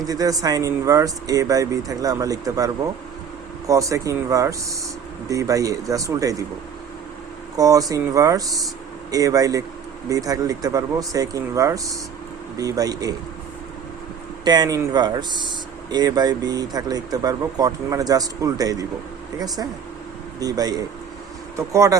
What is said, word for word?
পদ্ধতিতে sign inverse A by B থাকলে আমরা লিখতে পারবো cosec inverse B by A, just উল্টাই দিব। Cos inverse A by B থাকলে লিখতে পারবো সেক inverse B by A. Tan inverse A by B থাকলে লিখতে পারবো কট, মানে জাস্ট উল্টাই দিব, ঠিক আছে, বি বাই এ। তো কট